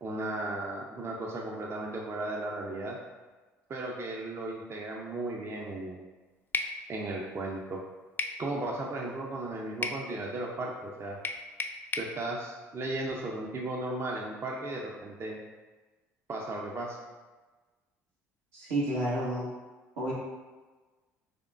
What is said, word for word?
una, una cosa completamente fuera de la realidad, pero que él lo integra muy bien en, en el cuento. Como pasa, por ejemplo, con el mismo continuidad de los parques, o sea, tú estás leyendo sobre un tipo normal en un parque y de repente pasa lo que pasa. Sí, claro, no. Obvio.